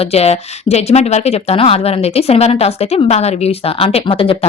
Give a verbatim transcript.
Judgement వరకే చెప్తాను. ఆదివారం అయితే శనివారం టాస్క్ అయితే బాగా రివ్యూ ఇస్తాను, అంటే మొత్తం చెప్తాను.